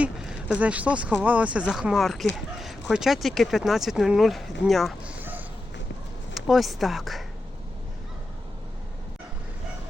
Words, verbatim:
зайшло, сховалося за хмарки. Хоча тільки п'ятнадцять нуль нуль дня. Ось так.